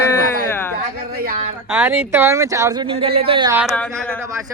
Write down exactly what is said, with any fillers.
यार अरे इतना बार में चार शूटिंग कर लेते यार।